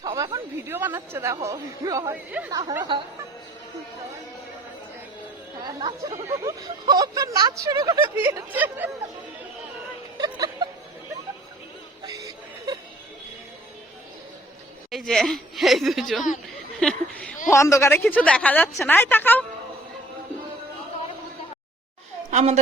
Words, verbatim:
সব এখন ভিডিও বানাচ্ছে দেখো। ও তো নাচ শুরু করে দিয়েছে। এই যে এই দুজন অন্ধকারে কিছু দেখা যাচ্ছে না, এই তাকাও। আমাদের